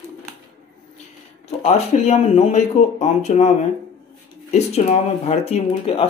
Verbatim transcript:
तो ऑस्ट्रेलिया में नौ मई को आम चुनाव है। इस चुनाव में भारतीय मूल के